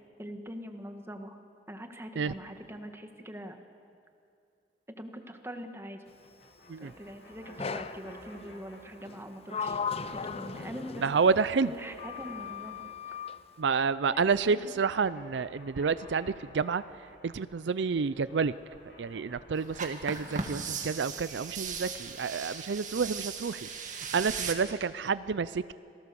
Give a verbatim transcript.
الدنيا منظمة، على عكس حياة مم. الجامعة. حياة الجامعة تحس كده انت ممكن تختار اللي انت عايزه، مم. تذاكر في دلوقتي ولا تنزل ولا تروح الجامعة او ما تروحش. لكن انا ما المدرسة هو ده حلو. حاجة منظمة. ما, ما انا شايف الصراحه ان ان دلوقتي انت عندك في الجامعه انت بتنظمي جدولك. يعني نفترض مثلا انت عايزه تذاكري مثلا كذا او كذا، او مش عايزه تذاكري، ع- مش عايزه تروحي، مش هتروحي. انا في المدرسه كان حد ماسك